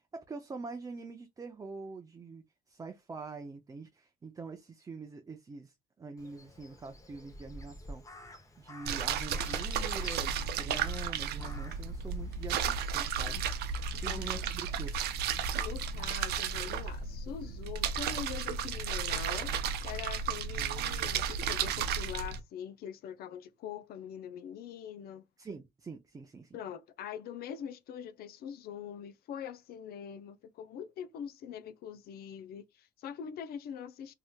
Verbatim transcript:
É porque eu sou mais de anime de terror, de sci-fi, entende? Então esses filmes, esses animes, assim, no caso, filmes de animação, de aventura, de drama, de romance, eu não sou muito de assistir, sabe? Filme sobre o quê? No caso, vamos lá, Suzuka, Lenda Criminal, era aquele menino que ficou popular, assim, que eles trocavam de corpo, a menina e o menino. Sim, sim, sim, sim, sim. Pronto, aí do mesmo estúdio tem Suzume, foi ao cinema, ficou muito tempo no cinema, inclusive, só que muita gente não assistiu.